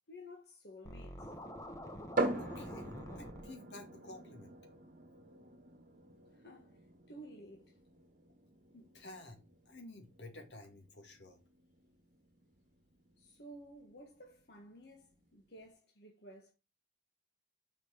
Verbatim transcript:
We are not soulmates. Okay, I take back the compliment. Too late. Damn, I need better timing for sure. So, what's the funniest guest request